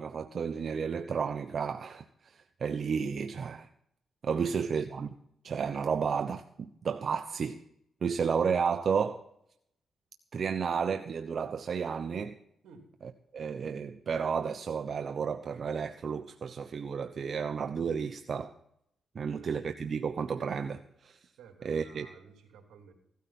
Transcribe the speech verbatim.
ho fatto ingegneria elettronica e lì, cioè, ho visto i suoi esami, cioè è una roba da, da pazzi. Lui si è laureato triennale, che gli è durata sei anni, Mm. eh, eh, però adesso vabbè, lavora per Electrolux, perciò figurati, è un hardwareista, è inutile che ti dico quanto prende. Eh beh, E, ma dici K a me.